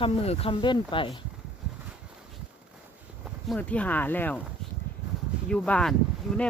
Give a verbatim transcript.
คำมือคำเว้นไปมือที่หาแล้วอยู่บ้านอยู่ใน